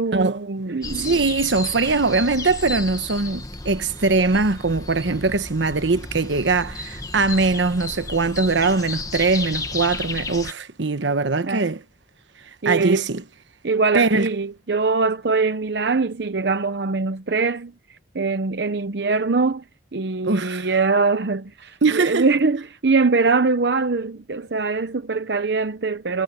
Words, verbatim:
No, sí, son frías obviamente, pero no son extremas, como por ejemplo que si Madrid, que llega a menos no sé cuántos grados, menos tres, menos cuatro, uff, y la verdad Ya. que allí Y sí. igual Pero el- aquí, yo estoy en Milán y sí llegamos a menos tres en, en invierno y, uf, eh, y en verano igual, o sea, es súper caliente,